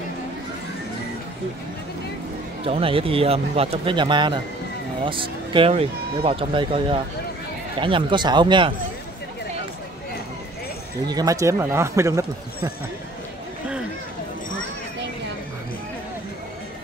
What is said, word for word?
Chỗ này thì mình vào trong cái nhà ma nè, nó scary, để vào trong đây coi cả nhà mình có sợ không nha. Kiểu như cái máy chém là nó mới đông nít.